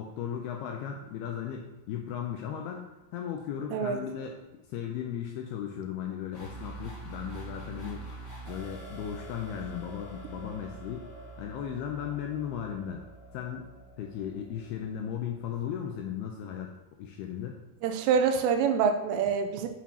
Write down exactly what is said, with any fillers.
doktorluk yaparken biraz hani yıpranmış ama ben hem okuyorum evet. hem bir de sevdiğim bir işte çalışıyorum. Hani böyle esnaflık, ben de zaten hani böyle doğuştan gelme baba, baba mesleği. Hani o yüzden ben memnunum halimden. Sen peki iş yerinde mobbing falan oluyor mu senin? Nasıl hayat iş yerinde? Ya şöyle söyleyeyim bak, e, bizim